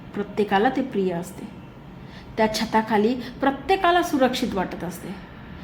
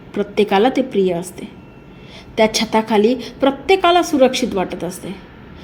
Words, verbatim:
प्रत्येकाला ते प्रिय असते. त्या छताखाली प्रत्येकाला सुरक्षित वाटत असते.